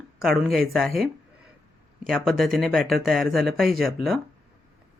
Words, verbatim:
काढून घ्यायचा आहे। या पद्धतीने बॅटर तयार झालं पाहिजे आपलं।